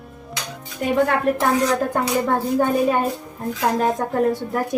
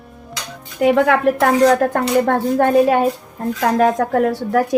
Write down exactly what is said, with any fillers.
ते बघा आपले तांदूळ आता चांगले भाजून झालेले आहेत आणि तांदळाचा कलर सुद्धा